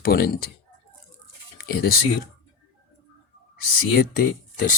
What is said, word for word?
exponente, es decir, siete tercios.